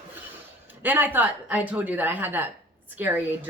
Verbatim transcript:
And I thought, I told you that I had that scary